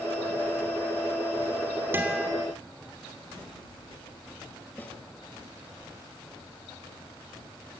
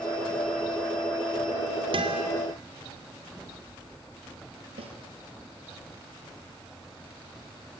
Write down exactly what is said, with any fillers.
(no speech)